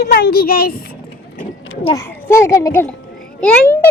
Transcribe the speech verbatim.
വാങ്ങി ഗൈസ്. രണ്ട്